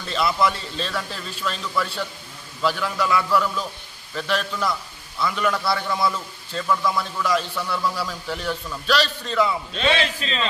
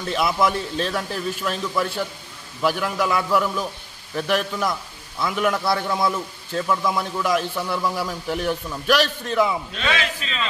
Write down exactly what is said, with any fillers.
ఆపాలి, లేదంటే విశ్వ హిందూ పరిషత్ బజరంగ్ దళ్ ఆధ్వర్యంలో పెద్ద ఎత్తున ఆందోళన కార్యక్రమాలు చేపడతామని కూడా ఈ సందర్భంగా మేము తెలియజేస్తున్నాం. జై శ్రీరామ్.